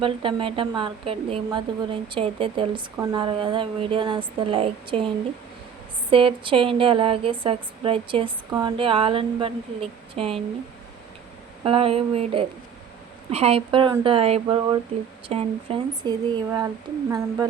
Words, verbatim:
Global టమాటా market దిగుమతి గురించి అయితే తెలుసుకున్నారు కదా. వీడియో నచ్చితే లైక్ చేయండి, షేర్ చేయండి, అలాగే సబ్స్క్రైబ్ చేసుకోండి, ఆల్ ఇన్ బటన్ క్లిక్ చేయండి. అలాగే వీడియో హైపర్ ఉంటుంది, హైపర్ కూడా క్లిక్ చేయండి ఫ్రెండ్స్. ఇది ఇవాళ మన